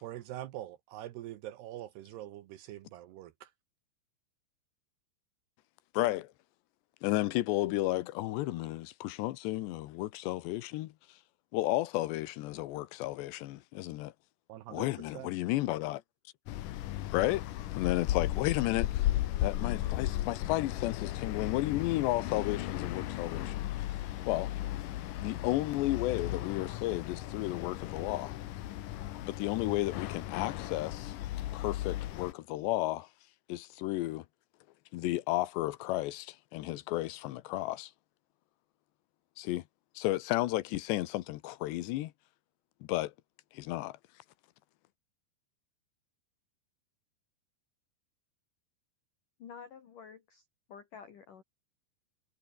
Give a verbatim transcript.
For example, I believe that all of Israel will be saved by work. Right. And then people will be like, oh, wait a minute, is Prashant saying a work salvation? Well, all salvation is a work salvation, isn't it? Wait a minute, what do one hundred percent. you mean by that? Right? And then it's like, wait a minute, that my my, my spidey sense is tingling. What do you mean all salvation is a work salvation? Well, the only way that we are saved is through the work of the law. But the only way that we can access perfect work of the law is through the offer of Christ and his grace from the cross. See? So it sounds like he's saying something crazy, but he's not. Not of works, work out your own.